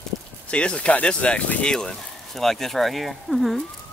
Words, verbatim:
See, this is kind of, this is actually healing. See, like this right here. Mm-hmm.